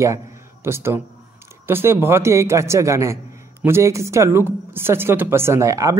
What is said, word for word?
क्या दोस्तों दोस्तों ये बहुत ही एक अच्छा गाना है, मुझे एक इसका लुक सच का तो पसंद आया। आप